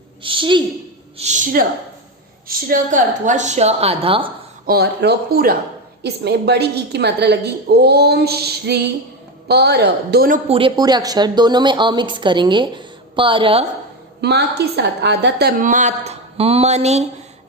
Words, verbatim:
श्री, श्र, श्र का अर्थ हुआ श आधा और र पूरा। इसमें बड़ी ई की मात्रा लगी। ओम श्री पर, दोनों पूरे पूरे अक्षर दोनों में अ मिक्स करेंगे। पर माँ के साथ आधा त मात, मने,